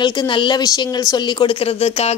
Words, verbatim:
உங்களுக்கு நல்ல விஷயங்கள் சொல்லி கொடுக்கறதுக்காக